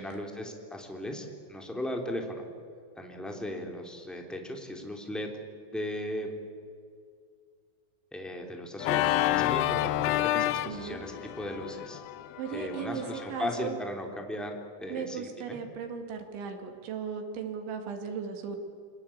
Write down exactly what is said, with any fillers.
las luces azules, no solo la del teléfono, también las de los eh, techos, si es luz L E D de, eh, de luz azul, es muy importante esa exposición a ese tipo de luces. Oye, Eh, en una ese solución fácil caso, para no cambiar, eh, me sí, dime. gustaría preguntarte algo. Yo tengo gafas de luz azul.